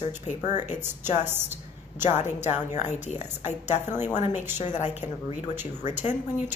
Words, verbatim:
research paper. It's just jotting down your ideas. I definitely want to make sure that I can read what you've written when you